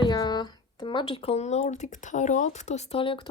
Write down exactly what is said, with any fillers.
The Magical Nordic Tarot, to jest talia,